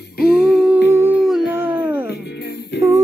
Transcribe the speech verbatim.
Ooh, love. Ooh.